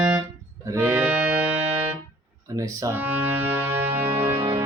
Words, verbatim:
રે અને સા.